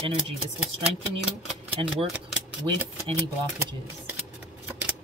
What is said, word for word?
energy. This will strengthen you and work with any blockages.